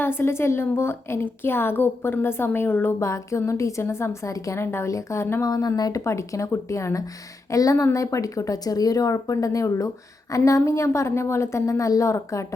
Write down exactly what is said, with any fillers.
ക്ലാസ്സിൽ ചെല്ലുമ്പോൾ എനിക്ക് ആകെ ഒപ്പിടേണ്ട സമയമുള്ളൂ, ബാക്കിയൊന്നും ടീച്ചറിന് സംസാരിക്കാനുണ്ടാവില്ല. കാരണം അവൻ നന്നായിട്ട് പഠിക്കുന്ന കുട്ടിയാണ്, എല്ലാം നന്നായി പഠിക്കും കേട്ടോ. ചെറിയൊരു ഉഴപ്പുണ്ടെന്നേ ഉള്ളൂ. അന്നാമി ഞാൻ പറഞ്ഞ പോലെ തന്നെ നല്ല ഉറക്കാട്ടോ.